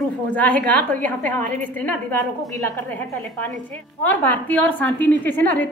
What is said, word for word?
Proof हो जाएगा। तो यहाँ पे हमारे मिस्त्री ना दीवारों को गीला कर रहे हैं पहले पानी से, और भारती और शांति नीचे से ना